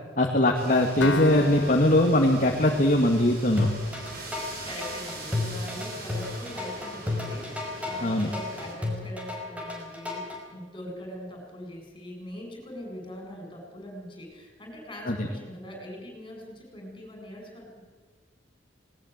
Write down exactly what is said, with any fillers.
అసలక్కడ చేసేన్ని పనులు మనం ఇంకెట్లా చెయ్యం మన జీవితంలో. అవును. దొరకడం తప్పులు చేసి, నేర్చుకునే విధానాలు తప్పుల నుంచి అంటే అదే. ట్రాన్స్‌ఫర్మేషన్ కదా! ఎయిటీన్ ఇయర్స్ నుంచి ట్వంటీ వన్ ఇయర్స్ వరకు